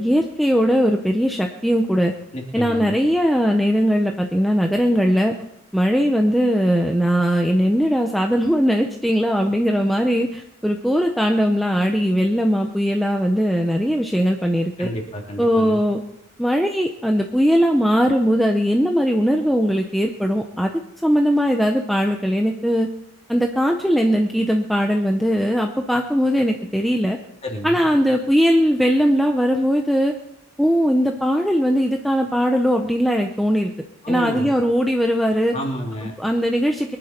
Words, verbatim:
இயற்கையோட ஒரு பெரிய சக்தியும் கூட. ஏன்னா நிச்சயமாங்க. நெறைய நேரங்கள்ல பார்த்தீங்கன்னா, நகரங்கள்ல மழை வந்து நான் என்ன என்னடா சாதாரணமா நெனச்சுட்டீங்களா? அப்படிங்கிற மாரி ஒரு கோர தாண்டவம்லாம் ஆடி வெள்ளமா, புயலா வந்து நெறைய விஷயங்கள் பண்ணியிருக்கு. கண்டிப்பா, இப்போ கண்டிப்பாங்க. மழை அந்த புயலா மாறும்போது, அது என்ன மாரி உணர்வு உங்களுக்கு ஏற்படும்? அதுக்கு சம்மந்தமா ஏதாவது பாடல்கள் எனக்கு அந்த "காற்றில் எந்தன் கீதம்" பாடல் வந்து அப்ப பார்க்கும்போது எனக்கு தெரியல. சரிங்க. ஆனா அந்த புயல், வெள்ளம்லாம் வரும்போது, "ஓ! இந்த பாடல் வந்து இதுக்கான பாடலோ!" அப்படின்லாம் எனக்கு தோணியிருக்கு. ஏன்னா, ஓ! அதிலயும் அவர் ஓடி வருவாரு. ஆமாங்க. அப் அந்த நிகழ்ச்சிக்கு